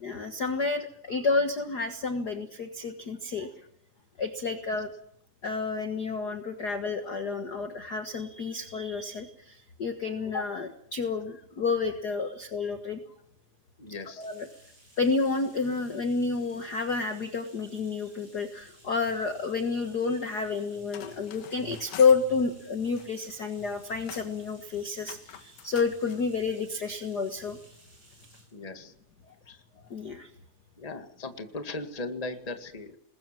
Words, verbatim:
Yeah, somewhere it also has some benefits, you can say. It's like a, uh, when you want to travel alone or have some peace for yourself, you can uh, choose go with a solo trip. Yes. Or when you want, uh, when you have a habit of meeting new people, or when you don't have anyone, uh, you can explore to new places and uh, find some new faces. So it could be very refreshing also. Yes. Yeah. Yeah. Some people feel feel like that. See.